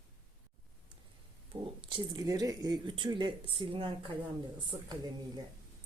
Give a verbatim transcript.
Bu çizgileri ütüyle, silinen kalemle, ısı kalemiyle